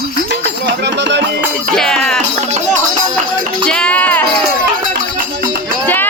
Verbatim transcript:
जय जय जय